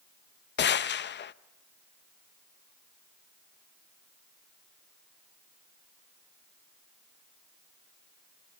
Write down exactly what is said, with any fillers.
(no speech)